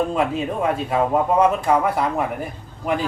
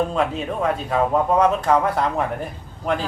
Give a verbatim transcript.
งวดนี้รู้ว่าสิเขาว่าเพราะว่าเพิ่นเขามาสามงวดแล้วเนี่ยงวดนี้